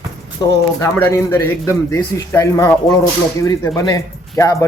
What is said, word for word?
તો ગામડાની અંદર એકદમ દેશી સ્ટાઇલમાં ઓળો રોટલો કેવી રીતે બને, ક્યાં